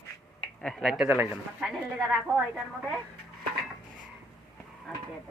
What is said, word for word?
লাইটটা জ্বালাইলাম।